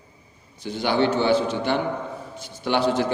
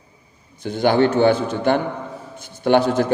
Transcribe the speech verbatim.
Sujud sahwi dua sujudan. Setelah sujud